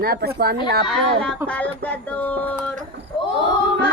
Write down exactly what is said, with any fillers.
Na, Pasko amin, apo. Ala, Kalgador. Oh,